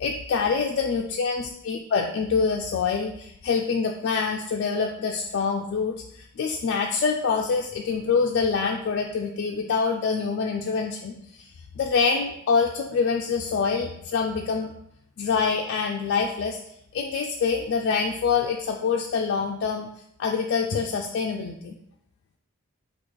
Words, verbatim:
It carries the nutrients deeper into the soil, helping the plants to develop the strong roots. This natural process it improves the land productivity without the human intervention. The rain also prevents the soil from become dry and lifeless. In this way, the rainfall it supports the long-term agriculture sustainability.